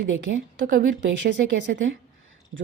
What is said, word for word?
देखें तो कबीर पेशे से कैसे थे, जो